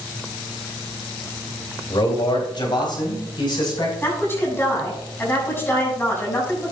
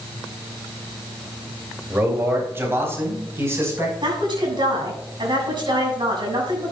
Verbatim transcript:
Roll, Lord. Javasin, he suspects. That which can die, and that which dieth not, are nothing but